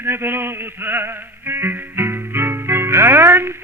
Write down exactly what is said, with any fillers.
neverosa.